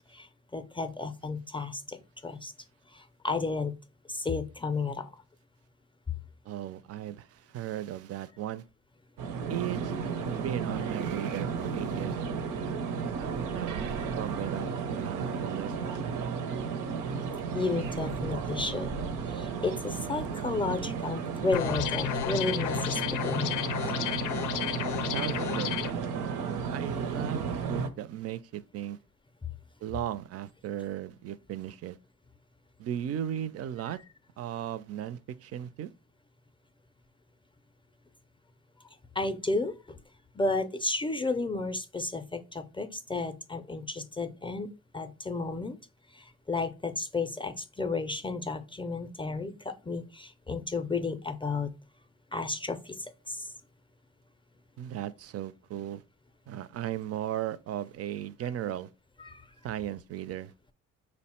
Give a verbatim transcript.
That had a fantastic twist. I didn't see it coming at all. Oh, I've heard of that one. It's been on my radar for ages. I might bump it up on the list. You definitely should. It's a psychological thriller that really messes with you. Sounds perfect. I like a book that makes you think long after you finish it. Do you read a lot of nonfiction too? I do, but it's usually more specific topics that I'm interested in at the moment, like that space exploration documentary got me into reading about astrophysics. That's so cool. Uh, I'm more of a general science reader.